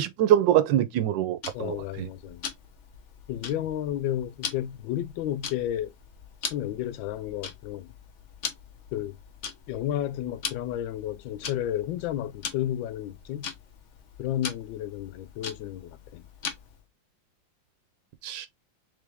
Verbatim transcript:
십 분 정도 같은 느낌으로 봤던 어, 것 같아. 맞아요. 이병헌 배우 되게 몰입도 높게 참 연기를 잘하는 것 같고, 그 영화든 막 드라마 이런 거 전체를 혼자 막 이끌고 가는 느낌? 그런 연기를 좀 많이 보여주는 것 같아. 그치.